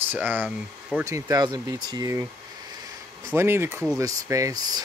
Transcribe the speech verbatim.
um, fourteen thousand B T U. Plenty to cool this space.